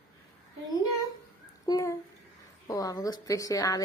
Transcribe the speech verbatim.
ഓ അവക്ക് സ്പെഷ്യൽ